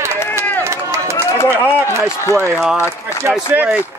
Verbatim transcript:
Good boy, Hawk. Nice play, Hawk. Nice play.